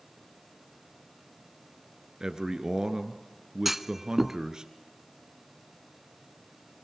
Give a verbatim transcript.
Every autumn with the hunters